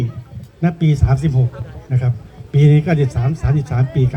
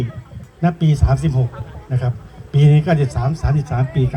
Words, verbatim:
ณปีสามสิบหกนะครับปีนี้ก็จะสาม สามสิบสามปี